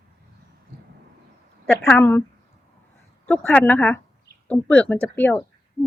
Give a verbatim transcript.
แต่ทำทุกพันนะคะตรงเปลือกมันจะเปรี้ยว